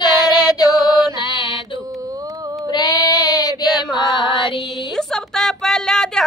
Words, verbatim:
जो न दूरे बीमारी सब तो पहला